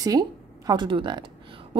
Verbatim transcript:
See how to do that.